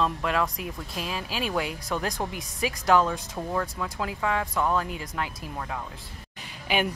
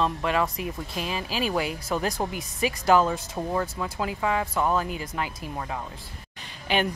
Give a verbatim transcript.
Um, but I'll see if we can. Anyway, so this will be six dollars towards one twenty-five, so all I need is nineteen more dollars. And